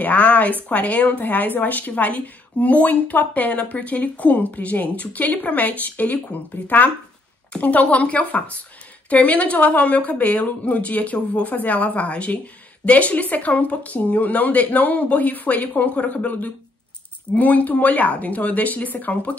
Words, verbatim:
reais, quarenta reais, eu acho que vale muito a pena, porque ele cumpre, gente. O que ele promete, ele cumpre, tá? Então, como que eu faço? Termino de lavar o meu cabelo no dia que eu vou fazer a lavagem, deixo ele secar um pouquinho, não, de, não borrifo ele com o couro cabeludo muito molhado, então eu deixo ele secar um pouquinho.